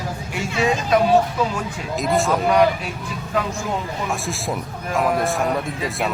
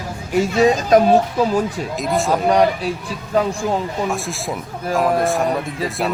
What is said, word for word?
এই যে একটা মুক্ত মঞ্চে এই বিষয়ে আপনার এই চিত্রাংশ অঙ্কন আশিস সেন আমাদের সাংবাদিকদের জানান।